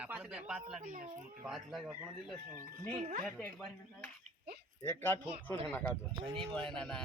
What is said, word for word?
पाँच लाख पाँच लाख अपना दिल नहीं एक बार एक का ठोक सो है ना का तो नहीं बोले ना ना